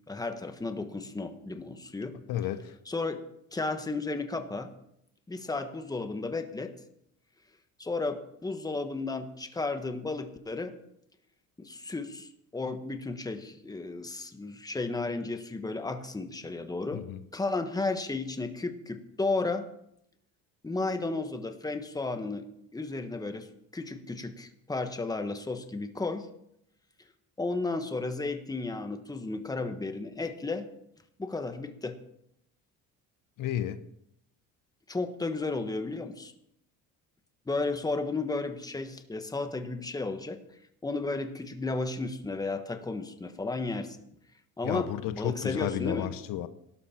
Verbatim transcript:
Her tarafına dokunsun o limon suyu. Evet. Sonra kasenin üzerini kapa. Bir saat buzdolabında beklet. Sonra buzdolabından çıkardığın balıkları süz. O bütün şey şey narenciye suyu böyle aksın dışarıya doğru. Hı hı. Kalan her şeyi içine küp küp doğra. Maydanozla da French soğanını üzerine böyle küçük küçük parçalarla sos gibi koy. Ondan sonra zeytinyağını, tuzunu, karabiberini ekle. Bu kadar, bitti. İyi. Çok da güzel oluyor, biliyor musun? Böyle sonra bunu böyle bir şey, salata gibi bir şey olacak. Onu böyle küçük lavaşın üstüne veya takonun üstüne falan yersin. Ama ya burada çok güzel bir lavaşçı var.